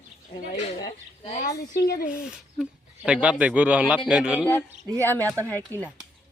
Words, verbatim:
বাদ দে গরু লাভ আমি এত ভাই কিনা